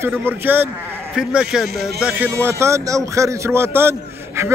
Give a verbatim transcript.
المرجان في المكان داخل الوطن أو خارج الوطن.